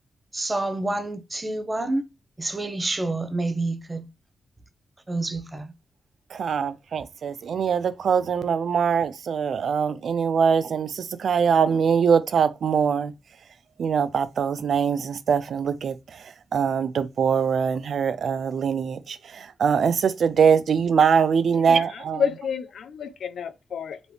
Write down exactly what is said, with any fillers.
Psalm one two one. It's really short. Maybe you could close with that. Con, Princess. Any other closing remarks or um, any words? And Sister Kyle, me and you'll talk more, you know, about those names and stuff and look at um, Deborah and her uh, lineage. Uh, and Sister Des, do you mind reading that? Yeah, I'm um, looking. I'm looking up for